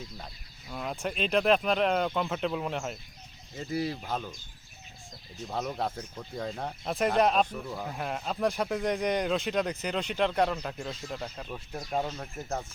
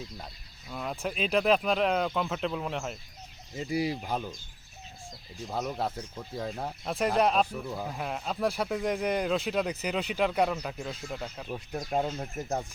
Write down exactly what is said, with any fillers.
ঠিক নাই। আচ্ছা, এইটাতে আপনার কমফোর্টেবল মনে হয়? এটি ভালো, এটি ভালো, গাছের ক্ষতি হয় না। আচ্ছা, এই যে হ্যাঁ আপনার সাথে যে যে রশিটা দেখছি, রশিটার কারণটা কি? রশিটা রাখার রশিটার কারণ হচ্ছে গাছ